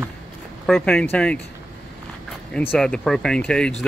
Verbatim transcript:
propane tank inside the propane cage.